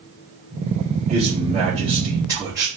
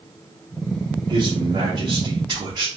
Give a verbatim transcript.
His Majesty touched